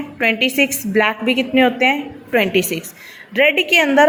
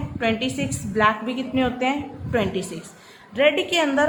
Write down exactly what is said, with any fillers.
Twenty six, black भी कितने होते हैं ट्वेंटी सिक्स। रेड के अंदर